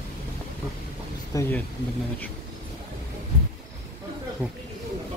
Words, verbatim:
Стоять, блядь.